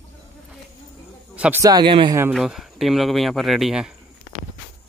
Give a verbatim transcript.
सबसे आगे में है हम लोग, टीम लोग भी यहाँ पर रेडी है।